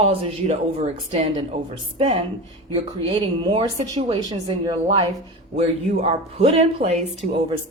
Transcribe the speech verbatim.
causes you to overextend and overspend, you're creating more situations in your life where you are put in place to overspend.